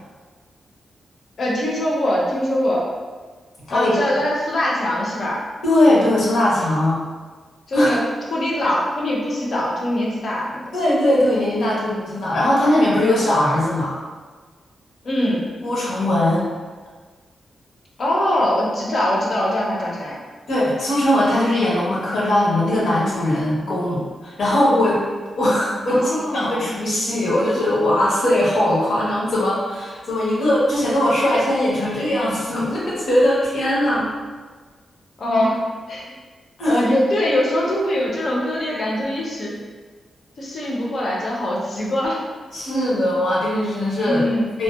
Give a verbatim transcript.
呃，听说过，听说过。哦，你知道那是苏大强是吧？对对，苏大强，就是秃顶老，秃顶不洗澡，秃顶年纪大。对对对，年纪大秃顶不洗澡。然后他那边不是有小儿子吗？嗯，郭成文。哦，我知道，我知道，我知道他叫谁。对，苏成文他就是演的我们客栈里面那个男主人公，然后我我我经常会出戏，我就觉得哇塞，好夸张，怎么怎么一个之前那么帅，现在演成这个样子，我就觉得天呐。哦，呃，也对，有时候就会有这种割裂感，就一时就适应不过来，真好奇怪。是的，哇，这个真的是。嗯